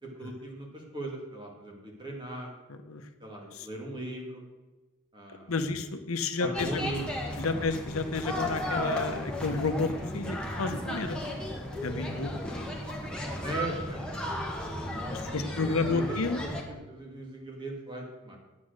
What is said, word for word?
ser produtivo noutras coisas, sei lá, por exemplo, ir treinar, sei lá, ler um livro, ah, Mas isso isso já tens fazer agora já tens já tens agora aquela aquele robô de cozinha que faz a comida. É bem é, as pessoas programam aquilo. os ingredientes lá e tomar.